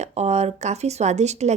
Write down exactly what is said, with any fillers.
और काफ़ी स्वादिष्ट लगे।